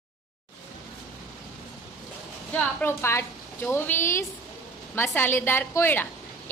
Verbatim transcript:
જો આપણો પાઠ ચોવીસ મસાલેદાર કોયડા